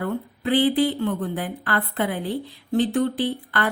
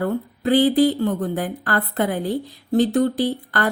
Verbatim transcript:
Preethi Mukundan, ആസ്കർ Ali, Mithu T, R